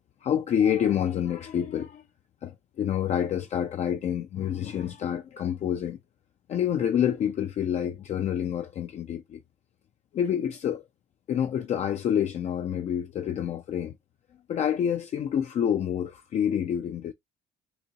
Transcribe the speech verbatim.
How creative monsoon makes people. Uh, You know, writers start writing, musicians start composing, and even regular people feel like journaling or thinking deeply. Maybe it's the you know it's the isolation, or maybe it's the rhythm of rain. But ideas seem to flow more freely during this.